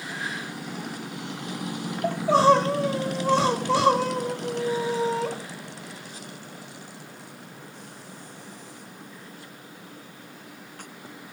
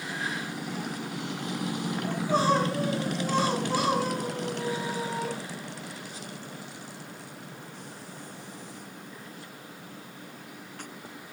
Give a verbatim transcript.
(no speech)